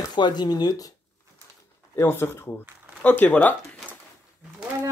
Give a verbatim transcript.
fois dix minutes et on se retrouve. Ok, voilà.